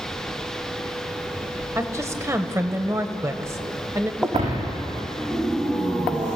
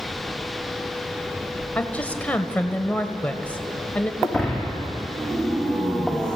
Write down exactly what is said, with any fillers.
I've just come from the Northwicks, and